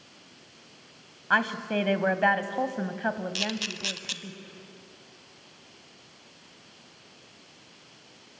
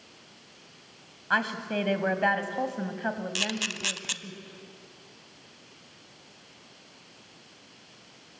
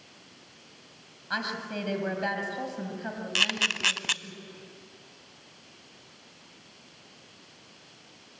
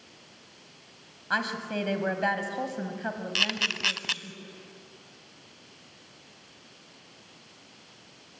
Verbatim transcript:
I should say they were about as wholesome a couple of young people as could be.